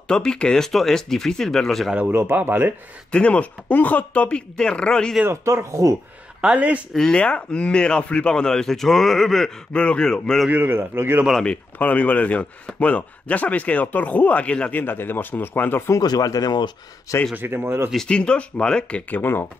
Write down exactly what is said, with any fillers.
topic, que esto es difícil verlos llegar a Europa, ¿vale? Tenemos un hot topic de Rory de Doctor Who. Alex le ha mega flipado cuando lo habéis dicho. ¡Eh, me, me lo quiero, me lo quiero quedar, lo quiero para mí, para mi colección! Bueno, ya sabéis que Doctor Who, aquí en la tienda tenemos unos cuantos Funkos, igual tenemos seis o siete modelos distintos, ¿vale? Que, que bueno,